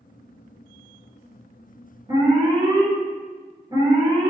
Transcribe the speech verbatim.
(no speech)